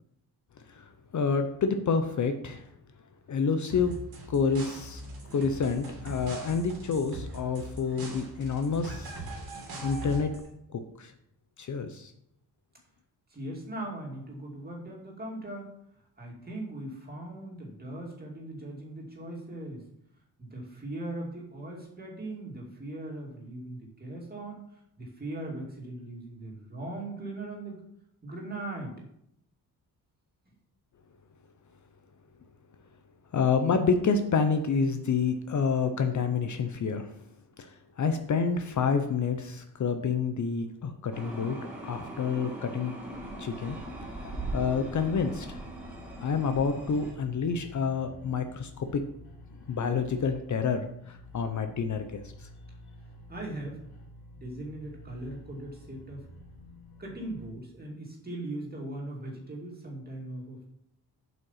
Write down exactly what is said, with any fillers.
Uh, to the perfect, elusive chorus, coruscant, uh, and the chores of uh, the enormous internet cook. Cheers. Cheers now. I need to go to work down the counter. I think we found the dust studying the judging the choices. The fear of the oil splitting, the fear of leaving the gas on, the fear of accidentally using the wrong cleaner on the g- granite. Uh, my biggest panic is the uh, contamination fear. I spent five minutes scrubbing the uh, cutting board after cutting chicken, uh, convinced I am about to unleash a microscopic biological terror on my dinner guests. I have designated color coded set of cutting boards and still use the one of vegetables sometime of, of